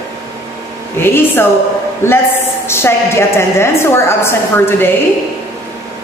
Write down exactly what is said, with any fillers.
Okay, so let's check the attendance who are absent for today.